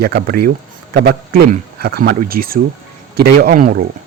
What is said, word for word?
ya kabriu kabaklim hakamat ujisu kidayo ongru